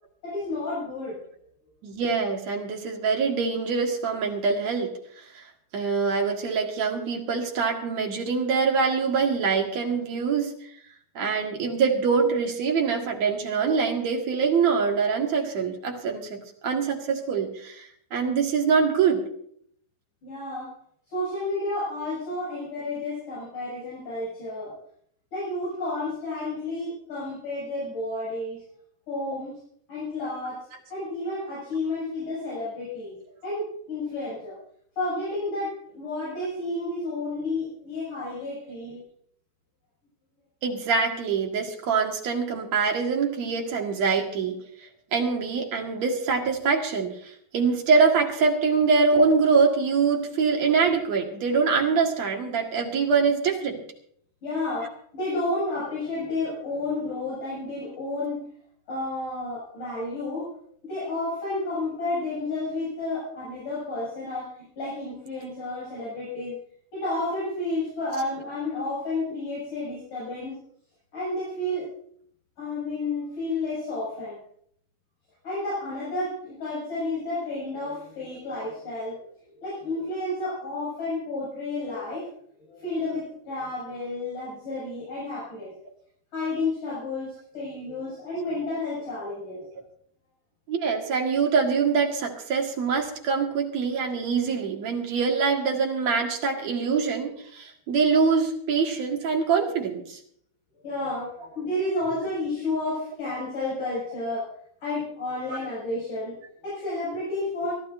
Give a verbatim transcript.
That is not good. Yes, and this is very dangerous for mental health. Uh, I would say like young people start measuring their value by like and views, and if they don't receive enough attention online, they feel ignored or unsuccessful, unsuccess- unsuccessful, and this is not good. Yeah, social media also encourages comparison culture. Like youth constantly compare their bodies, homes, and clothes, and even achievements with the celebrities and influencer, forgetting that what they're seeing is only a highlight reel. Exactly, this constant comparison creates anxiety, envy, and dissatisfaction. Instead of accepting their own growth, youth feel inadequate. They don't understand that everyone is different. Yeah, they don't appreciate their own growth and their own uh, value. They often compare themselves with uh, another person or like influencers, celebrities. It often feels for um, I mean often creates a disturbance, and they feel I mean feel less often. And the another concern is the trend of fake lifestyle. Like influencers often portray a life filled with travel, luxury, and happiness, hiding struggles, failures, and mental health challenges. Yes, and youth assume that success must come quickly and easily. When real life doesn't match that illusion, they lose patience and confidence. Yeah, there is also issue of cancel culture and online aggression. Like celebrities want